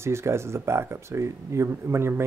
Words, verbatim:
these guys as a backup. So you, you're, when you're